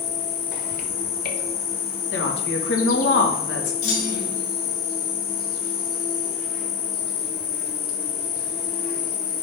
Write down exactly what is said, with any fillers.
There ought to be a criminal law for this.